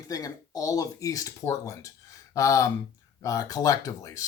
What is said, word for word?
thing in all of East Portland um, uh, collectively.